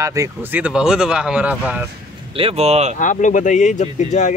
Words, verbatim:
खुशी तो बहुत बा हमारा पास। ले बो आप लोग बताइए जब पिज्जा